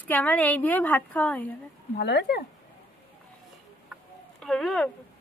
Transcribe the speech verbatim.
আমার এই দিয়ে ভাত খাওয়া হয়ে যাবে। ভালো হয়েছে?